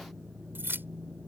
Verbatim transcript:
(no speech)